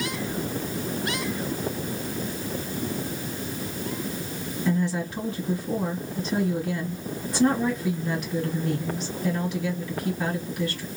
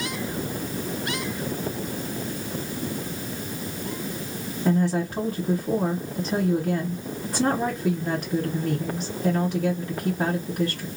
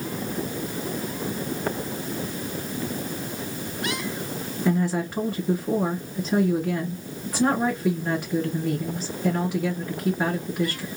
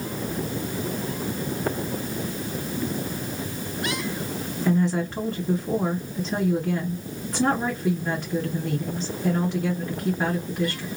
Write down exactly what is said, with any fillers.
And as I've told you before, I tell you again, it's not right for you not to go to the meetings and altogether to keep out of the district.